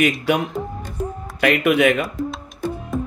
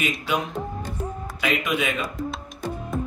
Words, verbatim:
एकदम टाइट हो जाएगा।